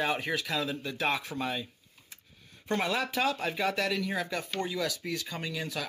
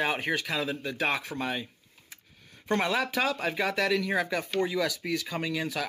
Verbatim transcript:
out. Here's kind of the, the dock for my for my laptop. I've got that in here. I've got four U S Bs coming in, so